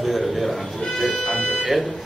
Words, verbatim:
leren, leren aan te, aan te eten.